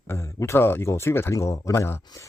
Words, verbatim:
예, 울트라 이거 수익을 달린 거 얼마냐.